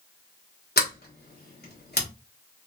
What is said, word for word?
(no speech)